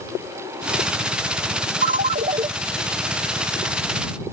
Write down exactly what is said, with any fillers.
(no speech)